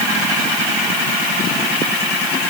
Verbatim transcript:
(no speech)